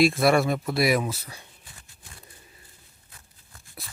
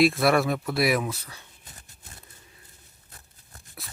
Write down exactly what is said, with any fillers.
Зараз ми подивимося.